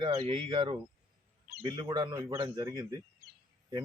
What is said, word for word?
AE గారు bill కూడా ఇవ్వడం జరిగింది.